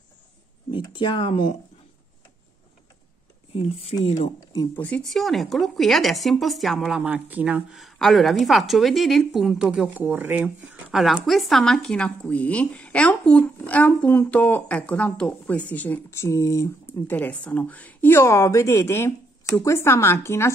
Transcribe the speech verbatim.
mettiamo il filo in posizione, eccolo qui. Adesso impostiamo la macchina. Allora vi faccio vedere il punto che occorre. Allora, questa macchina qui è un, pu è un punto, ecco, tanto questi ci, ci interessano. Io, vedete, su questa macchina